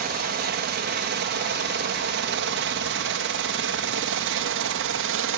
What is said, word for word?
(no speech)